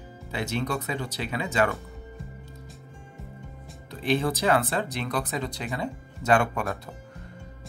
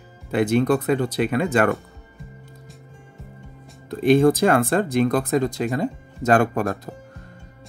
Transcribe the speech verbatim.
তাই zinc oxide হচ্ছে এখানে জারক। তো এই হচ্ছে আনসার, জিঙ্ক অক্সাইড হচ্ছে এখানে জারক পদার্থ।